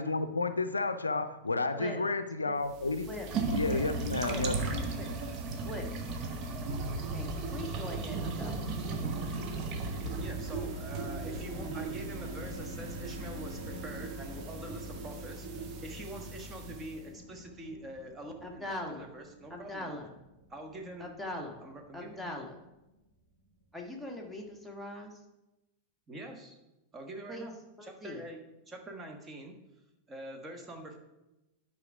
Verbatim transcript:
I just want to point this out, y'all. What I just read to y'all. Flip. Yeah, Flip. Please go ahead. Yeah, so uh, if you want, I gave him a verse that says Ishmael was prepared and with other list of prophets. If he wants Ishmael to be explicitly uh, alone in the verse, no Abdallah. problem. I'll give him Abdallah. I'm, I'm Abdallah. Are you going to read the Surahs? Yes. I'll give you right now. Chapter eight, chapter nineteen, uh, verse number